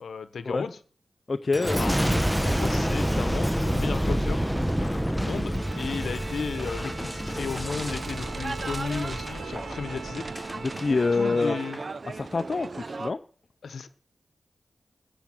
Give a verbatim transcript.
Euh, Tiger ouais. Woods. Ok. C'est un monde, le meilleur golfeur du monde, et il a été euh, et au monde, il a été le plus connu, aussi, très médiatisé. Depuis euh, et... un certain temps en plus, non? C'est